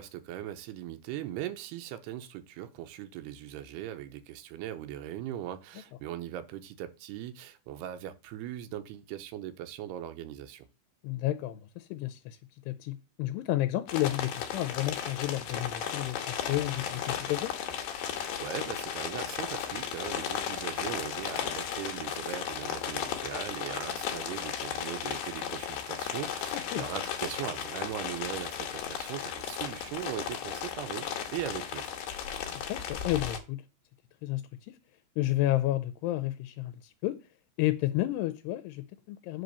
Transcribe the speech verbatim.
reste quand même assez limité, même si certaines structures consultent les usagers avec des questionnaires ou des réunions, hein. D'accord. Mais on y va petit à petit, on va vers plus d'implication des patients dans l'organisation. D'accord, bon ça c'est bien si ça se fait petit à petit. Du coup, tu as un exemple où la vie des patients a vraiment changé l'organisation des contrôles ou des consultations? Ouais, bah, c'est un lien sympathique, hein. Les groupes d'usagers ont aidé à adapter les horaires de la matinée médicale et à installer des technos de téléconsultation. OK. Leur application a vraiment amélioré la fréquentation car les solutions ont été pensées par eux et avec eux. D'accord. Eh ben, écoute, c'était très instructif. Je vais avoir de quoi réfléchir un petit peu et peut-être même, heu, tu vois, je vais peut-être même carrément